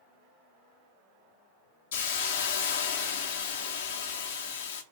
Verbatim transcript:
(no speech)